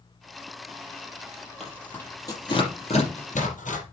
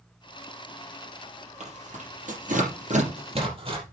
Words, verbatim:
(no speech)